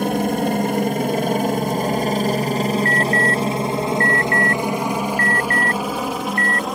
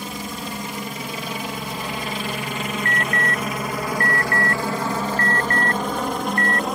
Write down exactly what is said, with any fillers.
(no speech)